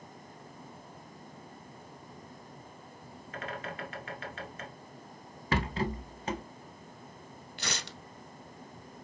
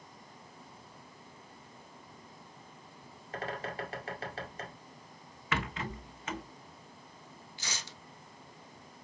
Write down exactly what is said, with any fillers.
(no speech)